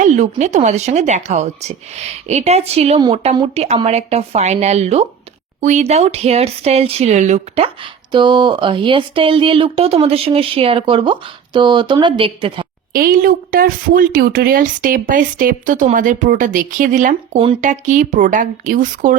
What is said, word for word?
Look নিয়ে তোমাদের সঙ্গে দেখা হচ্ছে। এটা ছিল মোটামুটি আমার একটা final look, without hair style ছিল লুকটা। তো হেয়ার স্টাইল দিয়ে লুকটাও তোমাদের সঙ্গে শেয়ার করব, তো তোমরা দেখতে থাকো। এই লুকটার ফুল টিউটোরিয়াল স্টেপ বাই স্টেপ তো তোমাদের পুরোটা দেখিয়ে দিলাম, কোনটা কি প্রোডাক্ট ইউজ করে